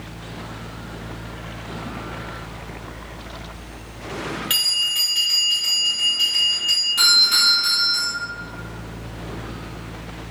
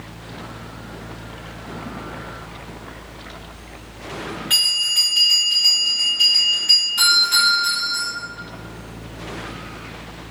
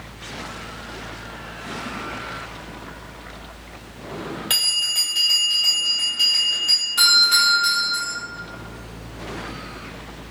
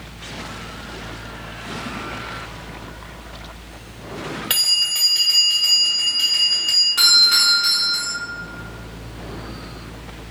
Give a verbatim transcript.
(no speech)